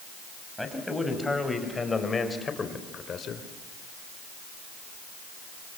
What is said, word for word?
I think that would entirely depend on the man's temperament, Professor.